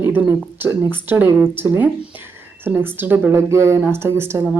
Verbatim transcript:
ಇದು next next day actually. So next day ಬೆಳಗ್ಗೆ ನಾಷ್ಟ ಗಿಷ್ಟ ಎಲ್ಲ